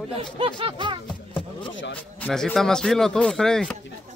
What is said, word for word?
Necesita más filo tú, Freddy.